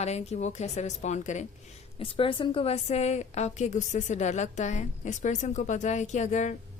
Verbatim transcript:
रहे हैं कि वो कैसे रिस्पॉन्ड करें। इस पर्सन को वैसे आपके गुस्से से डर लगता है। इस पर्सन को पता है कि अगर